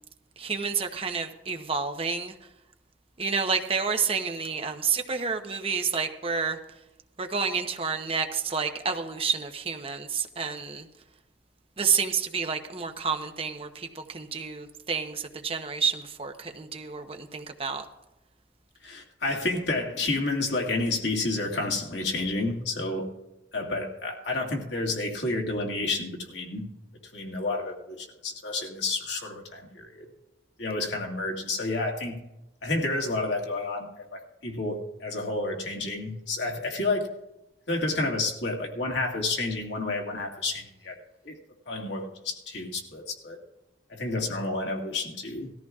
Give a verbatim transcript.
humans are kind of evolving. You know, like they were saying in the um, superhero movies, like we're we're going into our next like evolution of humans, and this seems to be like a more common thing where people can do things that the generation before couldn't do or wouldn't think about. I think that humans, like any species, are constantly changing. So, uh, but I don't think that there's a clear delineation between between a lot of evolutions, especially in this short of a time period. They always kind of merge. And so, yeah, I think I think there is a lot of that going on, and like people as a whole are changing. So I, I feel like I feel like there's kind of a split. Like one half is changing one way, one half is changing the other. It's probably more than just two splits, but I think that's normal in evolution too.